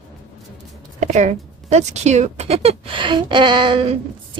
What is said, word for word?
There. That's cute. And let's see.